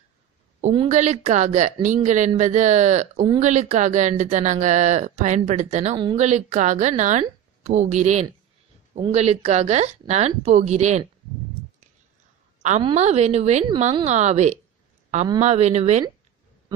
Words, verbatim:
உங்களுக்காக, நீங்கள் என்பது உங்களுக்காக என்று தான் நாங்கள் பயன்படுத்தணும். உங்களுக்காக நான் போகிறேன், உங்களுக்காக நான் போகிறேன். அம்மா வெனுவென் மங் ஆவே, அம்மா வெனுவென்